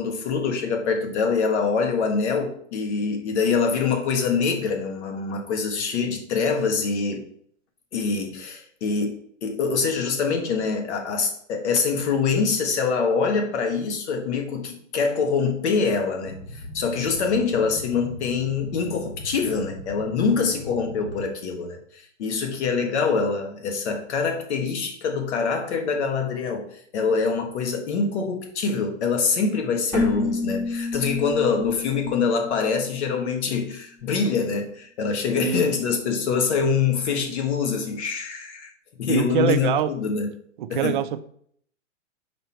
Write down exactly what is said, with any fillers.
Quando o Frodo chega perto dela e ela olha o anel, e, e daí ela vira uma coisa negra, né? uma, uma coisa cheia de trevas e, e, e, e ou seja, justamente, né, a- a- essa influência, se ela olha para isso, é meio que quer corromper ela, né? Só que justamente ela se mantém incorruptível, né? Ela nunca se corrompeu por aquilo, né? Isso que é legal, ela, essa característica do caráter da Galadriel, ela é uma coisa incorruptível, ela sempre vai ser luz, né? Tanto que quando no filme, quando ela aparece, geralmente brilha, né? Ela chega diante das pessoas, sai um feixe de luz, assim, e E o que é ilumina legal tudo, né? o que é legal sobre